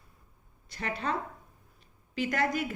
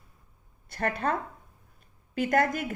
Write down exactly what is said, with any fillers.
छठा, पिताजी